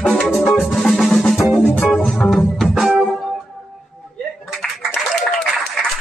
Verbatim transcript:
(no speech)